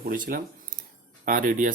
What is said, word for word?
পড়েছিলাম আর রেডিয়াস